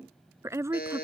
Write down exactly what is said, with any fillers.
For every cup